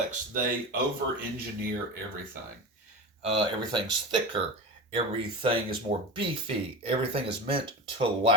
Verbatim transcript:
They over-engineer everything. Uh, everything's thicker. Everything is more beefy. Everything is meant to last.